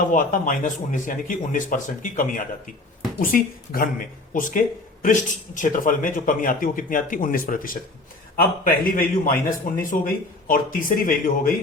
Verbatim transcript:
वो आता माइनस उन्नीस यानी कि उन्नीस परसेंट की कमी आ जाती उसी घन में, उसके पृष्ठ क्षेत्रफल में जो कमी आती वो कितनी आती, उन्नीस प्रतिशत। अब पहली वैल्यू माइनस उन्नीस हो गई और तीसरी वैल्यू हो गई